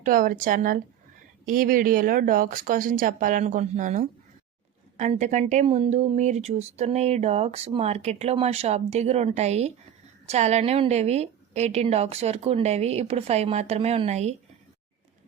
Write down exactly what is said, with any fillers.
To our channel. ఈ వీడియోలో dogs కోసం చెప్పాలనుకుంటున్నాను. అంతకంటే ముందు మీరు చూస్తున్న ఈ డాగ్స్ మార్కెట్లో మా షాప్ దగ్గర ఉంటాయి. చాలానే ఉండేవి, ఎయిటీన్ డాగ్స్ వరకు ఉండేవి. ఇప్పుడు ఫైవ్ మాత్రమే ఉన్నాయి.